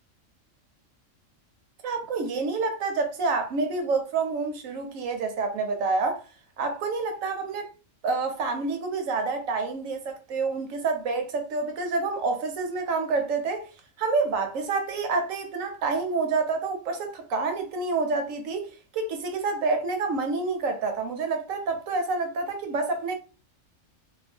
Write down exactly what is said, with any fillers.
क्या आपको ये नहीं लगता जब से आपने भी वर्क फ्रॉम होम शुरू की है जैसे आपने बताया, आपको नहीं लगता आप अपने अ, फैमिली को भी ज़्यादा टाइम दे सकते हो, उनके साथ बैठ सकते हो? बिकॉज़ जब हम ऑफ़िसेज़ में काम करते थे, हमें वापस आते ही आते ही इतना टाइम हो जाता था, ऊपर से थकान इतनी हो जाती थी कि किसी के साथ बैठने का मन ही नहीं करता था। मुझे लगता है तब तो ऐसा लगता था कि बस अपने